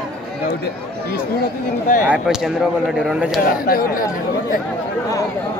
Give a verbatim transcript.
చంద్రబాబు రెడ్డి రెండో జత